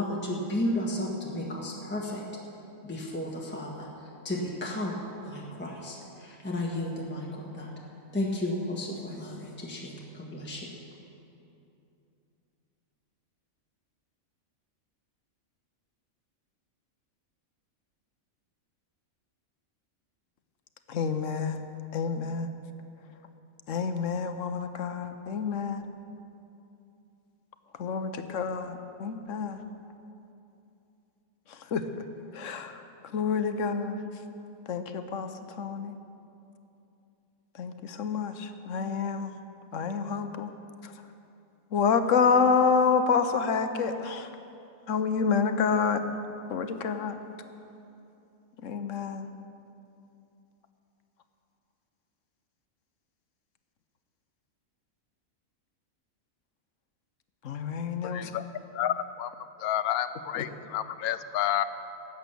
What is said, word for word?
to build us up, to make us perfect before the Father, to become like Christ. And I yield the mic on that. Thank you, Apostle, for allowing me to share. God bless you. Amen. Amen. Amen, woman of God. Amen. Glory to God. Amen. Glory to God. Thank you, Apostle Tony. Thank you so much. I am, I am humble. Welcome, Apostle Hackett. How are you, man of God? Glory to God. Amen. Praise God, woman of God. I'm great and I'm blessed by